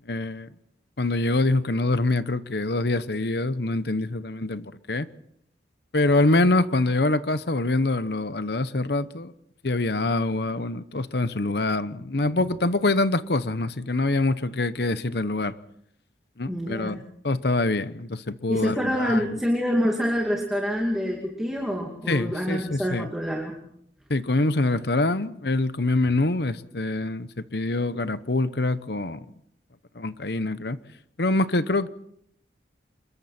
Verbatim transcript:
Eh, Cuando llegó dijo que no dormía creo que dos días seguidos, no entendí exactamente por qué. Pero al menos cuando llegó a la casa, volviendo a lo, a lo de hace rato, sí había agua, bueno, todo estaba en su lugar. No, tampoco, tampoco hay tantas cosas, ¿no? Así que no había mucho que, que decir del lugar, ¿no? Pero Ya. todo estaba bien, entonces ¿Y pudo se fueron, al- dormir. se han ido a almorzar al restaurante de tu tío o, Sí, o han sí, sí, almorzado en sí. otro lado? Sí, comimos en el restaurante, él comió menú, este, se pidió carapulcra con papa huancaína, creo. Creo más que, creo,